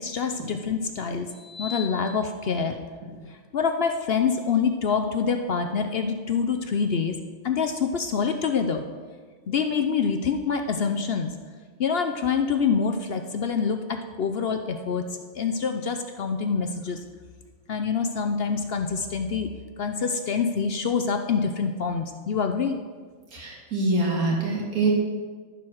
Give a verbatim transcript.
It's just different styles, not a lack of care. One of my friends only talk to their partner every two to three days and they are super solid together. They made me rethink my assumptions. You know, I'm trying to be more flexible and look at overall efforts instead of just counting messages. And you know, sometimes consistency consistency shows up in different forms. You agree? Yeah, it